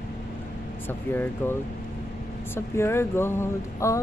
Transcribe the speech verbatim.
Sa pure gold. Sa pure gold. All